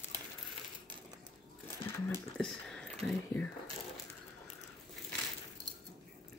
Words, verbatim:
I'm gonna put this right here.